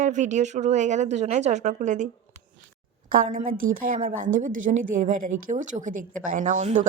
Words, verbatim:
আর video শুরু হয়ে গেলে দুজনে চশমা খুলে দিই, কারণ আমার দি ভাই আমার বান্ধবী দুজনেই দেড় ব্যাটারি, কেউ চোখে দেখতে পায় না অন্ধকার।